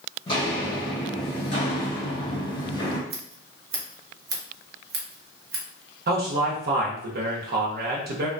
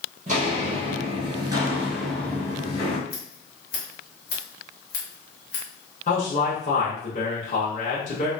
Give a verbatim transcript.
House Line five, the Baron Conrad to Baron